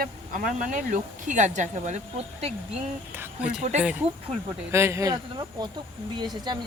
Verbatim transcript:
আমার মানে লক্ষ্মী গাছ যাকে বলে, প্রত্যেক দিন ফুল ফোটে, খুব ফুল ফোটে। কত কুড়ি এসেছে, আমি